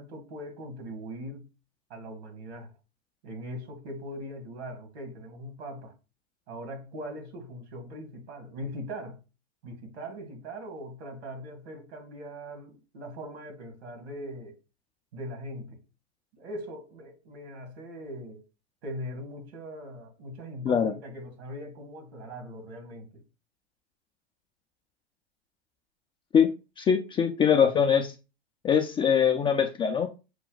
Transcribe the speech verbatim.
esto puede contribuir a la humanidad? En eso, ¿qué podría ayudar? Ok, tenemos un papa. Ahora, ¿cuál es su función principal? Visitar. Visitar, visitar o tratar de hacer cambiar la forma de pensar de, de la gente. Eso me, me hace tener mucha, muchas incógnitas claro. que no sabría cómo aclararlo realmente. Sí, sí, sí, tiene razón. Es, es eh, una mezcla, ¿no?